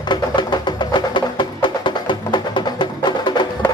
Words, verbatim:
(no speech)